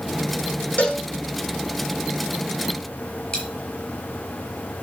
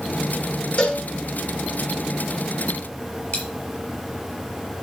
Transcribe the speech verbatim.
(no speech)